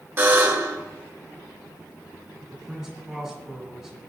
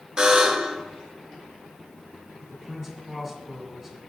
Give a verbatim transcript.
The Prince Prospero was